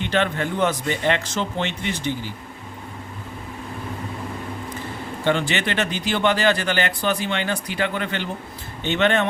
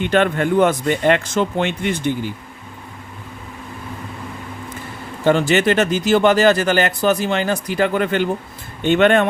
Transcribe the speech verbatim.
থিটার ভ্যালু আসবে একশো পঁয়ত্রিশ ডিগ্রি, কারণ যেহেতু এটা দ্বিতীয় পাদে আছে তাহলে একশো আশি মাইনাস থিটা করে ফেলবো। এইবারে আমার